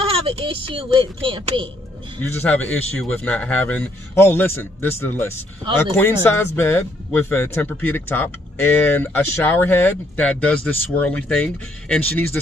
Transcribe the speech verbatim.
I have an issue with camping. You just have an issue with not having... Oh, listen. This is the list. Oh, a queen-size bed with a Tempur-Pedic top and a shower head that does this swirly thing. And she needs to